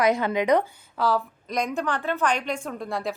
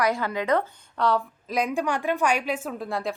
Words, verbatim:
Five hundred length మాత్రం five plus ఉంటుంది అంతే.